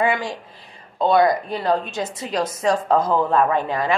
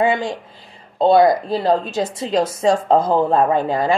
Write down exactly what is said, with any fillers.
hermit, or, you know, you just to yourself a whole lot right now. And I